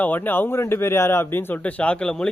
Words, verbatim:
உடனே அவங்க ரெண்டு பேர் யாரு அப்படின்னு சொல்லிட்டு ஷாக்கில் முழி